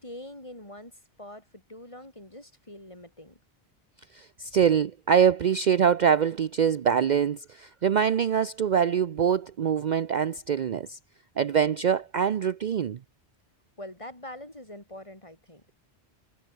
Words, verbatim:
staying in one spot for too long can just feel limiting. Still, I appreciate how travel teaches balance, reminding us to value both movement and stillness, adventure and routine. Well, that balance is important, I think.